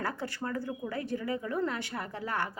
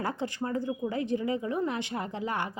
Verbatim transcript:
ಹಣ ಖರ್ಚು ಮಾಡಿದ್ರು ಕೂಡ ಈ ಜಿರಳೆಗಳು ನಾಶ ಆಗಲ್ಲ. ಆಗ